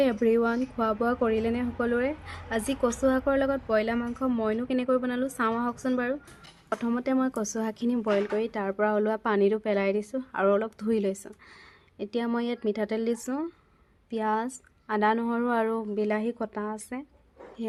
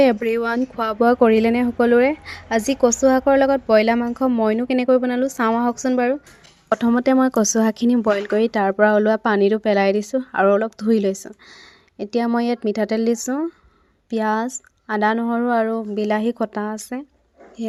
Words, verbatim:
Everyone, খোৱা বোৱা কৰিলেনে সকলোৰে? আজি কচু শাকৰ লগত ব্ৰইলাৰ মাংস মইনো কেনেকৈ বনালোঁ চাওঁ আহকচোন বাৰু। প্ৰথমতে মই কচু শাকখিনি বইল কৰি তাৰ পৰা ওলোৱা পানীটো পেলাই দিছোঁ আৰু অলপ ধুই লৈছোঁ। এতিয়া মই ইয়াত মিঠাতেল দিছোঁ, পিঁয়াজ, আদা নহৰু আৰু বিলাহী কটা আছে